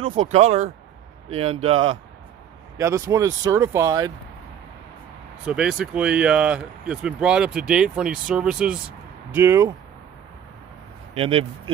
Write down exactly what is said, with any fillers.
Beautiful color, and uh, yeah, this one is certified. So basically, uh, it's been brought up to date for any services due, and they've